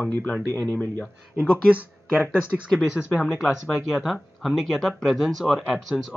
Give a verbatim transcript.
Fungi Plantae Animalia. इनको किस characteristics के बेसिस पे हमने क्लासिफाई किया था? हमने किया था प्रेजेंस और एब्सेंस